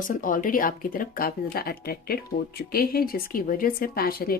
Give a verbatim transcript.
person already आपकी तरफ काफी ज्यादा अट्रैक्टेड हो चुके हैं, जिसकी वजह से पैशनेट